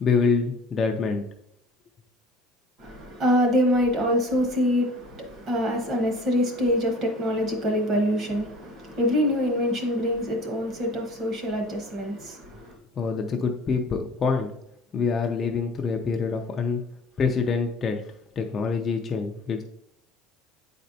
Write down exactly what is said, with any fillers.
bewilderment. Uh, they might also see it uh, as a necessary stage of technological evolution. Every new invention brings its own set of social adjustments. Oh, that's a good peop- point. We are living through a period of unprecedented technology change. It's